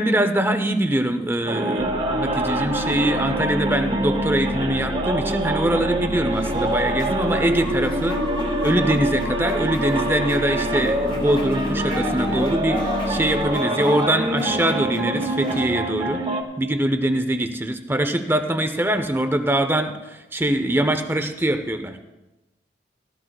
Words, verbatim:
Biraz daha iyi biliyorum e, Hatice'cim şeyi Antalya'da ben doktora eğitimimi yaptığım için hani oraları biliyorum aslında bayağı gezdim ama Ege tarafı Ölüdeniz'e kadar Ölüdeniz'den ya da işte Bodrum Kuşadası'na doğru bir şey yapabiliriz. Ya oradan aşağı doğru ineriz Fethiye'ye doğru. Bir gün Ölüdeniz'de geçiririz. Paraşütle atlamayı sever misin? Orada dağdan şey yamaç paraşütü yapıyorlar.